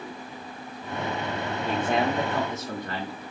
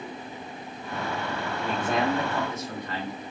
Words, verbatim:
Examine the compass from time to time.